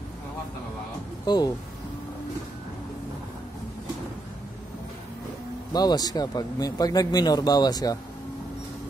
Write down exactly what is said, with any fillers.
Oo. Bawas ka pag pag nag-minor, bawas ka.